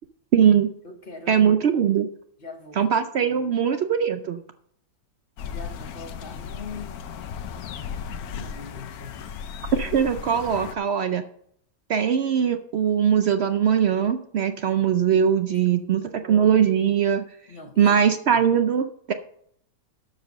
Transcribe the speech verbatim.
Sim, Eu é quero, muito lindo. já vou É um colocar, passeio muito bonito. já vou colocar no, Coloca, olha. Tem o Museu do Amanhã, né, que é um museu de muita tecnologia, em alguém. mas está indo.